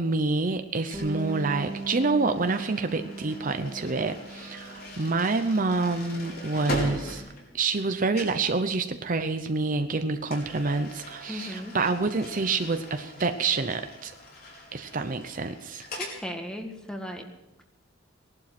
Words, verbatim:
me, it's more like, do you know what, when I think a bit deeper into it, my mom was, she was very like, she always used to praise me and give me compliments, mm-hmm. but I wouldn't say she was affectionate, if that makes sense. Okay, so like